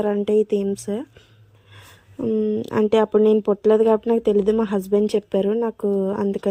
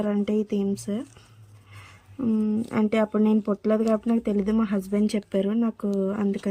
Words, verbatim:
అంటే ఈ థీమ్స్ అంటే అప్పుడు నేను పుట్టలేదు కాబట్టి నాకు తెలియదు, మా హస్బెండ్ చెప్పారు నాకు, అందుకని